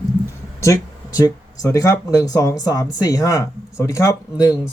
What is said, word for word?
จึกจึกสวัสดีครับหนึ่งสองสามสี่ห้าสวัสดีครับหนึ่ง